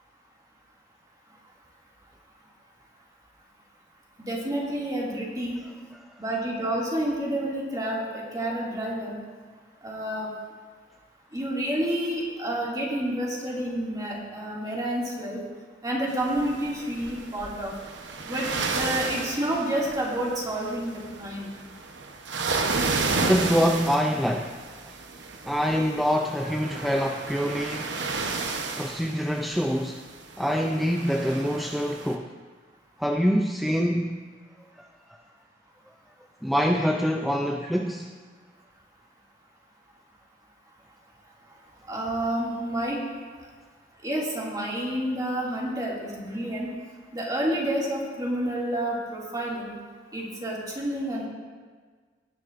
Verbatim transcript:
Definitely a gritty, but it also incredibly cra- carrot driver. Uh, you really uh, get invested in Ma- uh, Marine's life and the community she is part of. But uh, it's not just about solving the crime. That's what I like. I'm not a huge fan of purely procedural shows. I need that emotional hook. Have you seen Mindhunter on Netflix? Uh, my Yes, a Mind uh, Hunter is brilliant. The early days of criminal uh, profiling, it's uh, chilling and